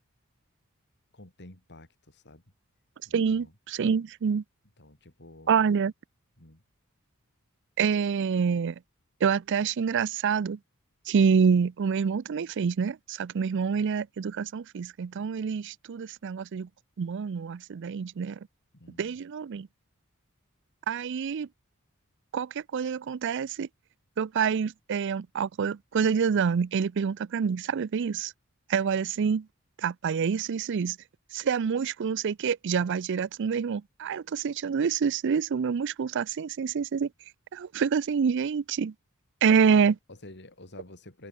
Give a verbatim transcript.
conter impacto, sabe? Sim, Então, sim, sim. então tipo, Olha, hum, é, eu até acho engraçado que o meu irmão também fez, né? Só que o meu irmão, ele é educação física, então ele estuda esse negócio de corpo humano, acidente, né? uhum, Desde novinho. Aí, qualquer coisa que acontece, meu pai, é, algo- coisa de exame, ele pergunta pra mim, sabe ver isso? Aí eu olho assim, tá, pai, é isso, isso, isso. Se é músculo, não sei o quê, já vai direto no meu irmão. Ah, eu tô sentindo isso, isso, isso, o meu músculo tá assim, assim, assim, assim, assim. Eu fico assim, gente, é, ou seja, usar você para